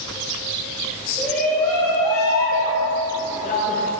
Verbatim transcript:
(no speech)